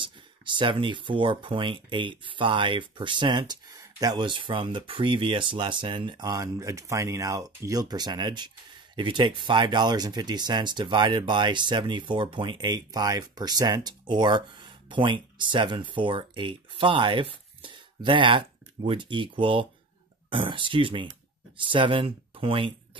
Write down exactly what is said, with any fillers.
seventy-four point eight five percent. That was from the previous lesson on finding out yield percentage. If you take five dollars and fifty cents divided by seventy-four point eight five percent, or zero point seven four eight five, that would equal, excuse me, seven point